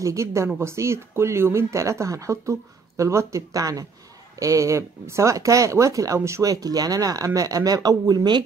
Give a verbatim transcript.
جدا وبسيط، كل يومين ثلاثة هنحطه للبط بتاعنا، آه سواء واكل او مش واكل. يعني انا اما, أما اول ما